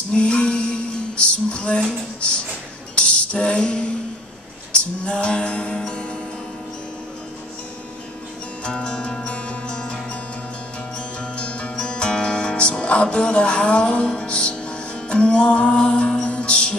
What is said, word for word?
Need some place to stay tonight. So I built a house and watch